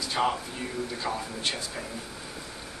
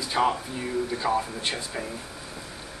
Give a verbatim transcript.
Top view, the cough, and the chest pain.